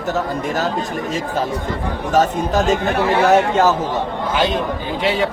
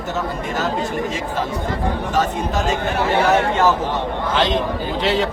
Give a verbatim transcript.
तरह अंधेरा पिछले एक साल से उदासीनता देखने को मिल रहा है, क्या होगा? भाई मुझे ये